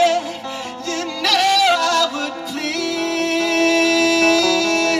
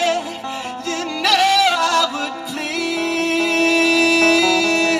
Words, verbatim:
You know I would please.